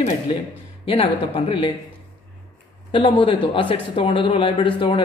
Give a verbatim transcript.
Ultimately ಏನಾಗುತ್ತಪ್ಪ ಅಂದ್ರೆ ಇಲ್ಲಿ ಎಲ್ಲ ಮುಗಿದೋಯ್ತು. Assets ತೊಗೊಂಡಿದ್ರು, liabilities ತೊಗೊಂಡಿದ್ರು,